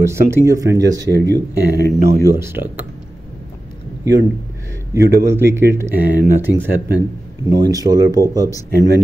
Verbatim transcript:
something your friend just shared you and now you are stuck. You you double click it and nothing's happened, no installer pop-ups, and when